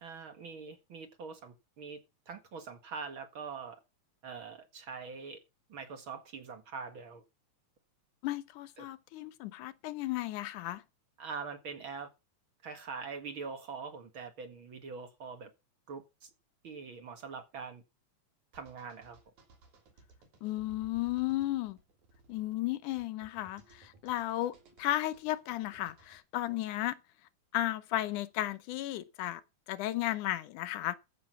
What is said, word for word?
อา มี มีโทรสัม มีทั้งโทรสัมภาษณ์ แล้วก็ เอ่อ ใช้ Microsoft Teams สัมภาษณ์ด้วยครับ เออ Microsoft Teams สัมภาษณ์เป็นยังไงอะคะ? อา มันเป็นแอปคล้าย ๆ วิดีโอคอลครับผม แต่เป็นวิดีโอคอลแบบ Groups ที่เหมาะสำหรับการทำงานอะครับผม อืม อย่างงี้นี่เองนะคะ แล้วถ้าให้เทียบกันน่ะค่ะ ตอนเนี้ย อ่า ไฟในการที่จะ จะได้งานใหม่นะคะ